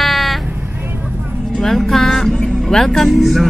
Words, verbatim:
Welcome, welcome